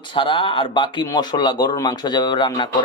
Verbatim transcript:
ছাড়া আর বাকি মশলা গরুর মাংস যেভাবে রান্না করে